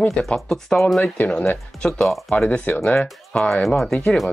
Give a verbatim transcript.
見てパッと伝わんないっていうのはね、ちょっとあれですよね。はい。まあできれば